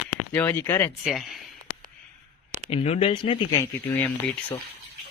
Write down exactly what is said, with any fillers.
જો હજી કરે જ છે. એ નૂડલ્સ નથી કાંઈ તું એમ બીટશો